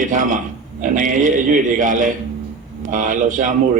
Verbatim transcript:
ထားမှာနိုင်ငံရေးအရွေ့တွေကလည်းအာလှော်ရှားမှု